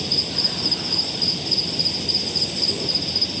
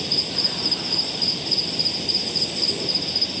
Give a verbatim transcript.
(no speech)